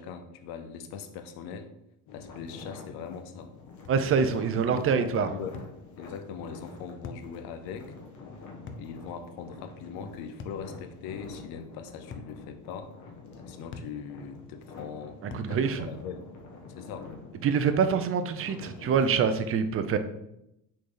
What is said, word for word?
Quand tu vas à l'espace personnel, parce que les chats, c'est vraiment ça. Ouais, ça, ils, sont, ils ont leur territoire. Exactement, les enfants vont jouer avec, et ils vont apprendre rapidement qu'il faut le respecter. S'il aime pas ça, tu ne le fais pas, sinon tu te prends un coup de griffe. C'est ça. Et puis il le fait pas forcément tout de suite. Tu vois, le chat, c'est qu'il peut faire.